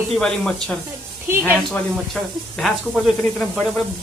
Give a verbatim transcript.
छोटी वाली मच्छर, भैंस वाली मच्छर, भैंस के ऊपर जो इतने इतने बड़े बड़े